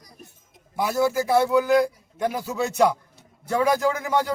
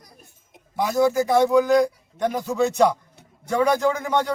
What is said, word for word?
माझ्यावर ते काय बोलले त्यांना शुभेच्छा. जेवढ्या जेवढ्याने माझ्या